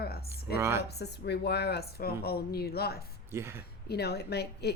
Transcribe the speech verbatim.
us. It right. helps us rewire us for mm. a whole new life. Yeah. You know, it make it